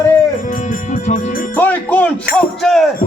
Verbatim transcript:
তুই কোন শৌচে